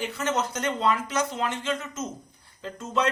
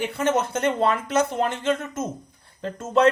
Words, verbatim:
এখানে বসে, তাহলে one plus one equal to two, two by